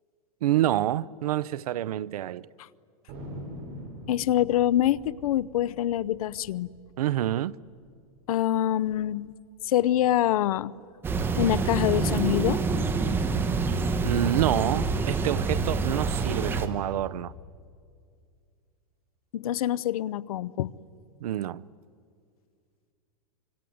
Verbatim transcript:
No, no necesariamente aire. Es un electrodoméstico y puede estar en la habitación. Ujú. Am, sería una caja de sonido. No, este objeto no sirve como adorno. Entonces no sería una compu. No.